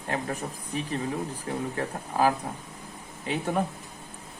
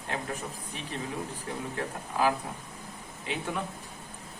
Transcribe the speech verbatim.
F dash of सी की value जिसकी value क्या था आर था, यही तो ना।